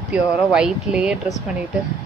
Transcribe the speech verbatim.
பியூராக ஒயிட்லேயே dress பண்ணிவிட்டு